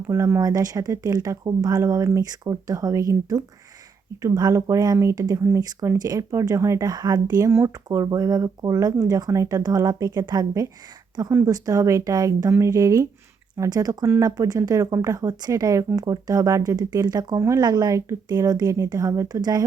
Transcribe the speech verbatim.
গুলা ময়দার সাথে তেলটা খুব ভালোভাবে মিক্স করতে হবে, কিন্তু একটু ভালো করে আমি এটা দেখুন মিক্স করে নিচ্ছি। এরপর যখন এটা হাত দিয়ে মুঠ করব, এভাবে করলে যখন একটা ধলা পেকে থাকবে তখন বুঝতে হবে এটা একদমই রেডি। আর যতক্ষণ না পর্যন্ত এরকমটা হচ্ছে এটা এরকম করতে হবে। আর যদি তেলটা কম হয় লাগলে আর একটু তেলও দিয়ে নিতে হবে। তো যাই হোক